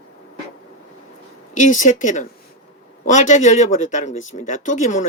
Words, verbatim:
이 세태는 활짝 열려버렸다는 것입니다. 둑이 무너져